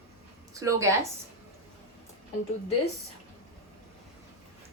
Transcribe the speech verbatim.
slow gas, and to this